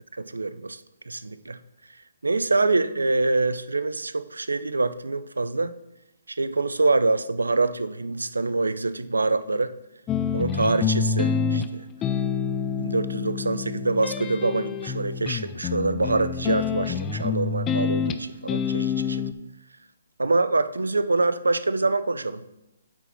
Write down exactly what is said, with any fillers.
Katılıyorum dostum, kesinlikle. Neyse abi, e, süremiz çok şey değil, vaktim yok fazla. Şey konusu vardı aslında, baharat yolu. Hindistan'ın o egzotik baharatları. Onun tarihçesi işte bin dört yüz doksan sekizde Vasco da Gama gitmiş oraya, keşfetmiş oralar. Baharat ticareti başlamış. Anormal pahalı olduğu için falan, çeşit çeşit. Ama vaktimiz yok, onu artık başka bir zaman konuşalım.